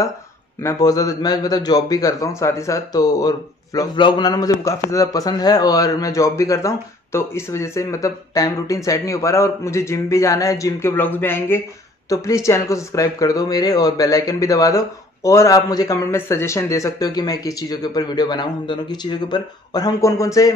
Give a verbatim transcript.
मैं बहुत ज़्यादा मैं मतलब जॉब भी करता हूँ साथ ही साथ, तो और व्लॉग व्लॉग बनाना मुझे काफ़ी ज़्यादा पसंद है और मैं जॉब भी करता हूँ, तो इस वजह से मतलब टाइम रूटीन सेट नहीं हो पा रहा और मुझे जिम भी जाना है, जिम के व्लॉग्स भी आएंगे। तो प्लीज़ चैनल को सब्सक्राइब कर दो मेरे और बेल आइकन भी दबा दो, और आप मुझे कमेंट में सजेशन दे सकते हो कि मैं किस चीज़ों के ऊपर वीडियो बनाऊँ, हम दोनों किस चीज़ों के ऊपर, और हम कौन कौन से